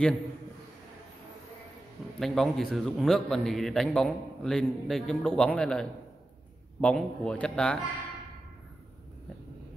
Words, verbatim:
Đánh bóng chỉ sử dụng nước và nỉ để đánh bóng lên. Đây cái độ bóng này là bóng của chất đá.